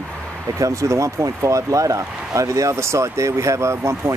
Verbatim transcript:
It comes with a one point five ladder. Over the other side there we have a one point